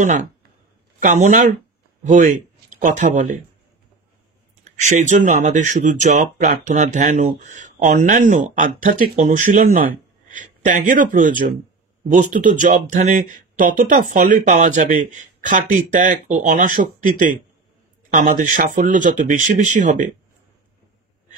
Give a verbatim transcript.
না কামনার হয়ে কথা বলে। সেই জন্য আমাদের শুধু জপ, প্রার্থনা, ধ্যান ও অন্যান্য আধ্যাত্মিক অনুশীলন নয়, ত্যাগেরও প্রয়োজন। বস্তুত জপ ধ্যানে ততটা ফলই পাওয়া যাবে, খাঁটি ত্যাগ ও অনাসক্তিতে আমাদের সাফল্য যত বেশি বেশি হবে।